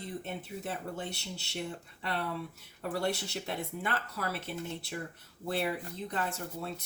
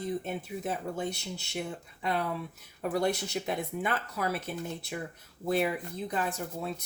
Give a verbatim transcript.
you and through that relationship, um, a relationship that is not karmic in nature, where you guys are going